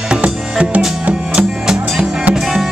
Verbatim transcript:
(no speech)